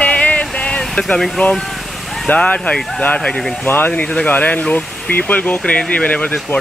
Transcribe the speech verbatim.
It's coming from that height, that height you can, वहाँ से नीचे तक आ रहा है and लोग people go crazy whenever they spot